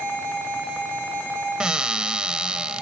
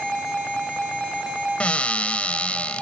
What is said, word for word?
(no speech)